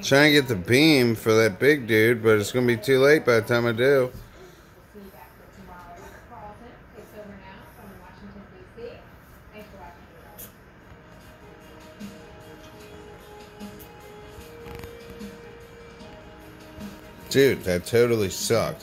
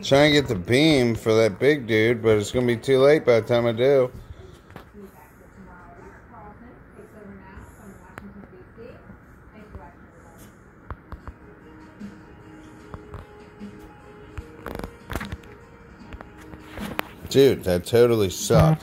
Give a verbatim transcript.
Trying to get the beam for that big dude, but it's going to be too late by the time I do. Dude, that totally sucked.